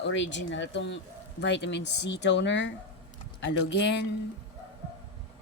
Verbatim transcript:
original tong vitamin C toner, Alogen,